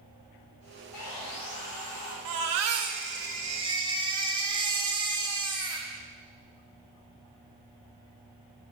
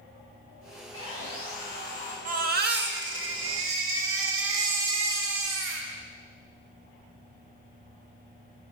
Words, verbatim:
(no speech)